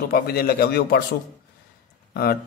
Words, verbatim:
રૂપ આપી દે એટલે કે અવયવ પાડશું